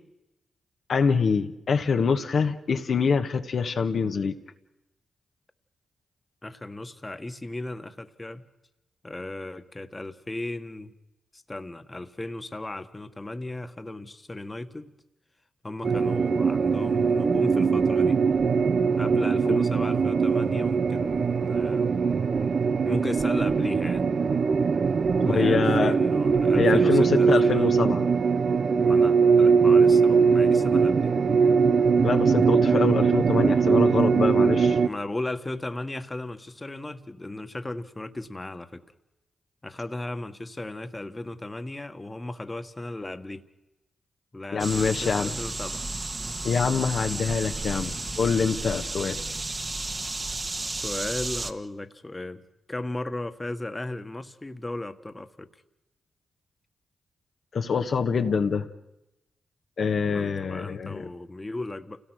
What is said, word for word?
انهي اخر نسخه اي سي ميلان خد فيها الشامبيونز ليج؟ اخر نسخة اي سي ميلان اخد فيها آه كانت ألفين، استنى ألفين وسبعة ألفين وثمانية خدها مانشستر يونايتد. هم كانوا عندهم نجوم في الفترة دي. قبل ألفين وسبعة ألفين وثمانية ممكن آه ممكن السنة اللي قبليها يعني. وهي هي ألفين وستة ألفين وسبعة. ما انا ما هو لسه ما هي دي السنة اللي قبليها. لا بس انت قلت فرقه من ألفين وثمانية، احسبها لك غلط بقى معلش. ما انا بقول ألفين وثمانية خدها مانشستر يونايتد، ان شكلك مش مركز معايا على فكرة. اخدها مانشستر يونايتد ألفين وثمانية وهم خدوها السنة اللي قبليها. لا يا عم ماشي يا عم ألفين وسبعة. يا عم هعديها لك يا عم. قول لي انت سؤال. سؤال هقول لك سؤال. كم مرة فاز الأهلي المصري بدوري أبطال أفريقيا؟ ده سؤال صعب جدا ده. طبعا انت آه... وميولك بقى.